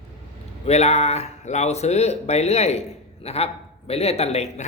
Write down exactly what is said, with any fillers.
เวลาเราซื้อใบเลื่อยนะครับใบเลื่อยตัดเหล็กนะ